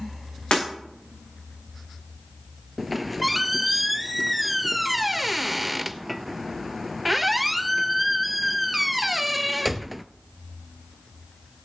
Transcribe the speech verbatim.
(no speech)